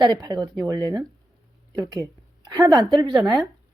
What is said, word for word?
달에 팔거든요. 원래는 이렇게 하나도 안 떨리잖아요.